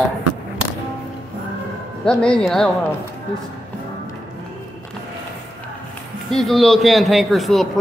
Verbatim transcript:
That minion, I don't know. He's, he's a little cantankerous little